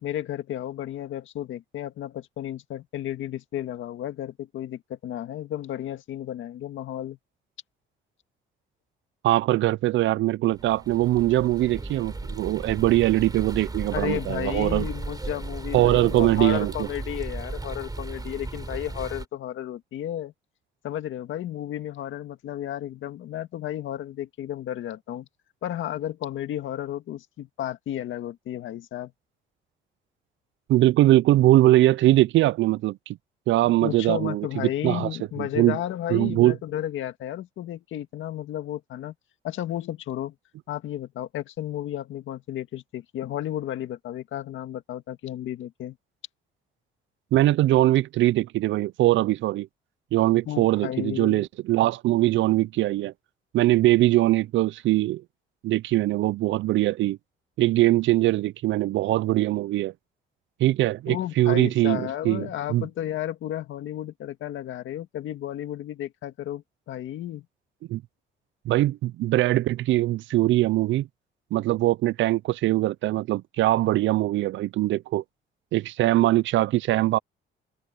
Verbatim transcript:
मेरे घर पे आओ, बढ़िया वेब शो देखते हैं, अपना पचपन इंच का एल ई डी डिस्प्ले लगा हुआ है घर पे, कोई दिक्कत ना है, एकदम बढ़िया सीन बनाएंगे माहौल। हाँ पर घर पे तो यार मेरे को लगता है, आपने वो मुंजा मूवी देखी है? वो, वो ए- बड़ी एल ई डी पे वो देखने का बड़ा अरे मजा आएगा। हॉरर, भाई मुंजा मूवी भाई हॉरर वो कॉमेडी है हॉरर मतलब। कॉमेडी है यार, हॉरर कॉमेडी है, लेकिन भाई हॉरर तो हॉरर होती है। समझ रहे हो भाई, मूवी में हॉरर मतलब यार एकदम, मैं तो भाई हॉरर देख के एकदम डर जाता हूँ। पर हाँ, अगर कॉमेडी हॉरर हो तो उसकी बात ही अलग होती है भाई साहब। बिल्कुल बिल्कुल। भूल भुलैया थ्री देखी है आपने? मतलब कि क्या पूछो मजेदार मत मूवी थी, कितना भाई। हंसे थे भूल मजेदार भाई, मैं भूल। तो डर गया था यार उसको देख के, इतना मतलब वो था ना। अच्छा वो सब छोड़ो, आप ये बताओ एक्शन मूवी आपने कौन सी लेटेस्ट देखी है, हॉलीवुड वाली बताओ, एक आध नाम बताओ ताकि हम भी देखें। मैंने तो जॉन विक थ्री देखी थी भाई, फोर अभी sorry, John Wick O four देखी थी, जो भाई। लास्ट मूवी जॉन विक की आई है। मैंने बेबी जॉन एक उसकी देखी, मैंने वो बहुत बढ़िया थी। एक गेम चेंजर देखी मैंने, बहुत बढ़िया मूवी है। ठीक है, एक ओ फ्यूरी भाई थी साहब, उसकी। आप तो यार पूरा हॉलीवुड तड़का लगा रहे हो, कभी बॉलीवुड भी देखा करो भाई। भाई ब्रैड पिट की एक फ्यूरी है मूवी, मतलब वो अपने टैंक को सेव करता है, मतलब क्या बढ़िया मूवी है भाई, तुम देखो। एक सैम मानिक शाह की सैम